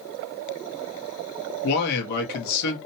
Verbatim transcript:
Why am I consenting?